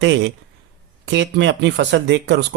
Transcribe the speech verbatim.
ते खेत में अपनी फसल देखकर उसको